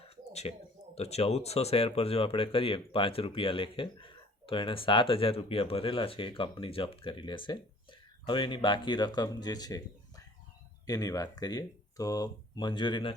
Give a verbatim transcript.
છે। તો ચૌદસો શેર પર જો આપણે કરીએ પાંચ રૂપિયા લેખે તો એણે સાત હજાર રૂપિયા ભરેલા છે એ કંપની જપ્ત કરી લેશે। હવે એની બાકી રકમ જે છે એની વાત કરીએ તો મંજૂરીના